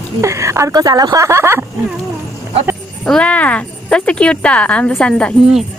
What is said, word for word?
अर्को साला वा कस्तो क्युट त हाम्रो सानो त हि